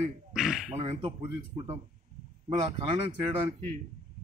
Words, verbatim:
మనం ఎంతో పూజించుకుంటాం. మరి ఆ ఖననం చేయడానికి